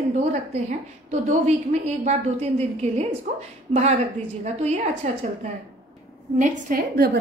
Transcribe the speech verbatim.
Indoor रखते हैं तो दो वीक में एक बार दो तीन दिन के लिए इसको बाहर रख दीजिएगा, तो ये अच्छा चलता है। नेक्स्ट है रबर